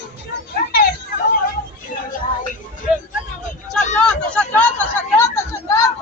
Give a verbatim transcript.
Chegando, chegando, chegando, chegando.